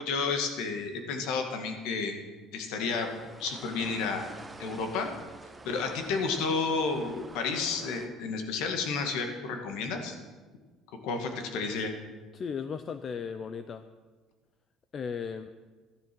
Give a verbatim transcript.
yo este, he pensado también que estaría súper bien ir a Europa, pero ¿a ti te gustó París eh, en especial? ¿Es una ciudad que tú recomiendas? ¿Cuál fue tu experiencia allá? Sí, es bastante bonita. Eh,